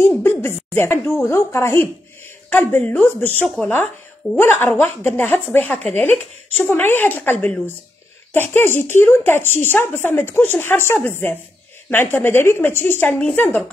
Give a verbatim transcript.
بالبزاف، عنده ذوق رهيب. قلب اللوز بالشوكولا ولا اروع، درناها تصبيحه كذلك. شوفوا معايا هاد القلب اللوز تحتاجي كيلو نتاع الشيشه، بصح ما تكونش الحرشه بزاف، معناتها مادابيك ما تشريش تاع الميزان درك.